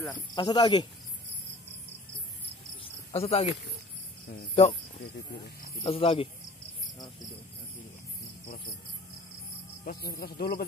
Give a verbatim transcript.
Asa ta lagi? Asa ta lagi? Dok. Asa ta lagi? Kelas kelas dulu